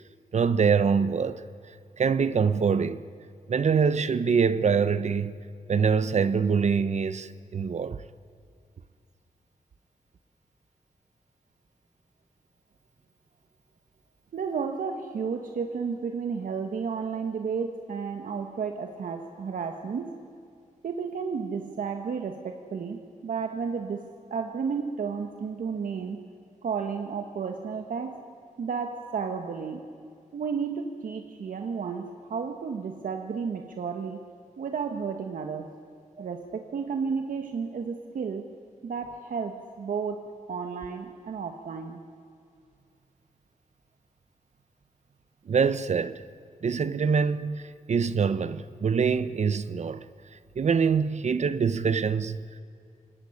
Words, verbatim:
not their own worth, can be comforting. Mental health should be a priority whenever cyberbullying is involved. There's also a huge difference between healthy online debates and outright has- harassments. People can disagree respectfully, but when the disagreement turns into name calling or personal attacks, that's cyberbullying. We need to teach young ones how to disagree maturely without hurting others. Respectful communication is a skill that helps both online and offline. Well said. Disagreement is normal, bullying is not. Even in heated discussions,